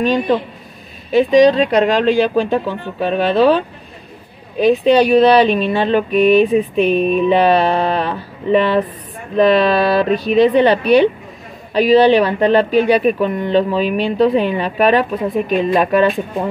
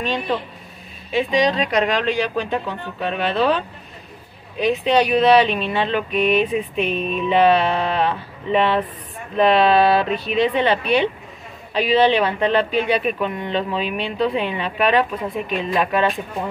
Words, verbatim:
Este es recargable, ya cuenta con su cargador. Este ayuda a eliminar lo que es este la, las, la rigidez de la piel. Ayuda a levantar la piel, ya que con los movimientos en la cara pues hace que la cara se ponga